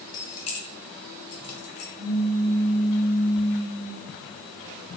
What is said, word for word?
(no speech)